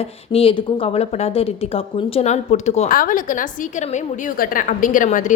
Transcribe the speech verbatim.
நீ எதுக்கும் கவலைப்படாத ரித்திகா, கொஞ்ச நாள் பொறுத்துக்கோ, அவளுக்கு நான் சீக்கிரமே முடிவு கட்டுறேன் அப்படிங்கிற மாதிரி